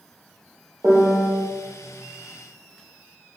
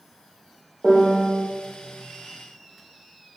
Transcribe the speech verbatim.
(no speech)